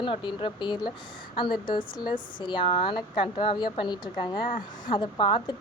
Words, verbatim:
அப்படின்ற பேரில் அந்த ட்ரெஸ்ஸில் சரியான கன்றாவியாக பண்ணிகிட்ருக்காங்க. அதை பார்த்துட்டு